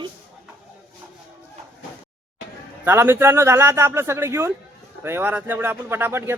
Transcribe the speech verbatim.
चला मित्रांनो, झाला आता आपलं सगळं घेऊन. रविवार असल्यामुळे आपण पटापट घेत